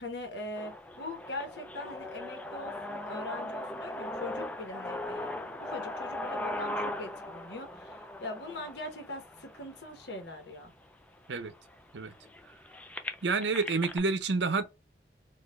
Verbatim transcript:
Hani e, bu gerçekten hani emekli olsun, öğrenci olsun derken çocuk bile hani e, ufacık çocuk bile bundan çok etkileniyor. Ya bunlar gerçekten sıkıntılı şeyler ya. Evet, evet. Yani evet, emekliler için daha